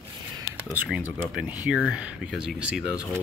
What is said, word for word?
Those screens will go up in here because you can see those holes